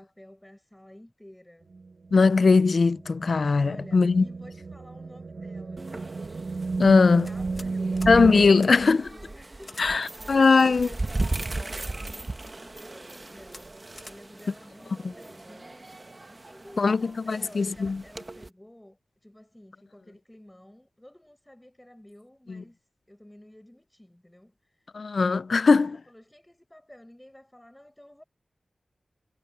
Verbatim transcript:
papel para a sala inteira. Não acredito, cara. Olha, Me- e vou te falar o nome dela. Ah, Camila. Ai, Dela. Eu lembro dela demais. como que tu vai Não, e esquecer? ela, ela pegou, tipo assim, ficou aquele climão. Todo mundo sabia que era meu, mas eu também não ia admitir, entendeu? Aham. Aí ela falou: de quem que é esse papel? Ninguém vai falar, não, então eu vou.